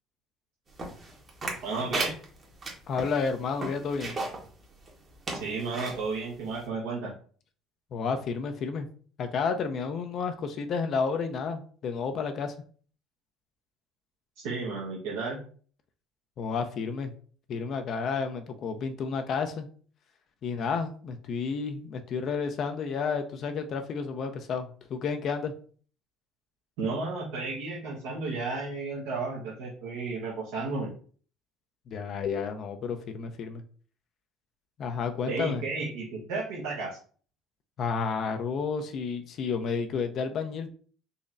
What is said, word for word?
Mano, ¿qué? Habla, hermano, ya todo bien. Sí, mano, todo bien. ¿Qué más? ¿Qué me cuentas? Oh, firme, firme. Acá terminamos unas cositas en la obra y nada, de nuevo para la casa. Sí, mano, ¿y qué tal? Oh, firme, firme. Acá me tocó pintar una casa y nada, me estoy, me estoy regresando ya. Tú sabes que el tráfico se pone pesado. ¿Tú qué en qué andas? No, mano, estoy aquí descansando. Ya llegué al trabajo, entonces estoy reposándome. Ya, ya, no, pero firme, firme. Ajá, Ey, cuéntame. ¿qué? ¿Y tú te pinta casa? Claro, si, si yo me dedico desde albañil.